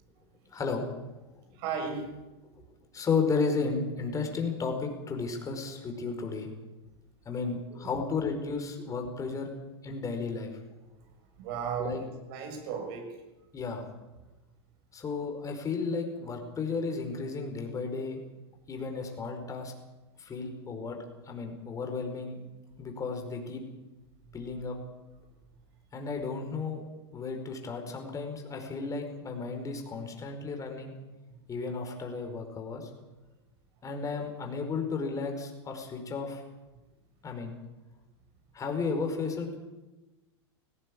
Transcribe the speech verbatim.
Hello. Hi. So there is an interesting topic to discuss with you today. I mean, how to reduce work pressure in daily life. Wow, Like, it's nice topic. yeah. So I feel like work pressure is increasing day by day. Even a small task feel over. I mean, overwhelming because they keep piling up, and I don't know where to start. Sometimes I feel like my mind is constantly running, even after a work hours, and I am unable to relax or switch off. I mean, have you ever faced